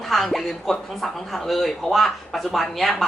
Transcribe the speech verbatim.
ทางอย่าลืมกดทั้งสามช่องทางเลยเพราะว่าปัจจุบันเนี้ย